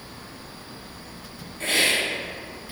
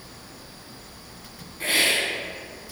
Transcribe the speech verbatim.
(no speech)